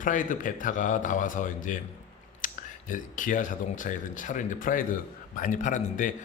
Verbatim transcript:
프라이드 베타가 나와서 이제, 이제 기아 자동차에서 차를 이제 프라이드 많이 팔았는데